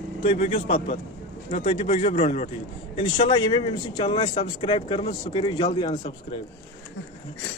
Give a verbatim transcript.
तुम पक्यो पत पत ना तुम तक पक्यो ब्रो ब्रो इंशाल्लाह ये चैनल सब्सक्राइब कर सह करो जल्दी अनसब्सक्राइब